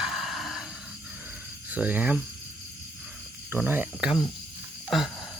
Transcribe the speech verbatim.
สวยงามตัวน้อยกำ